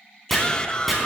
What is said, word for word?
(no speech)